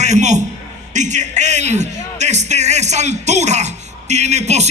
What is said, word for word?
y que Él desde esa altura tiene posibilidad